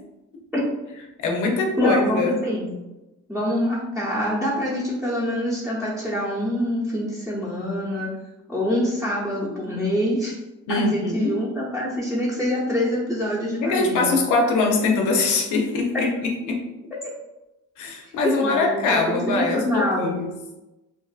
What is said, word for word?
É muita Não, vamos coisa. sim. Vamos marcar. Dá pra gente pelo menos tentar tirar um fim de semana ou um sábado por mês. A gente Uhum. junta para assistir, nem que seja três episódios de Por que a gente passa Maria. os quatro anos tentando assistir? Mas uma hora Exato, acaba, vai, aos pouquinhos.